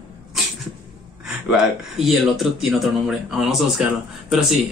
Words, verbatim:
Bueno. Y el otro tiene otro nombre, vamos a buscarlo. Pero sí,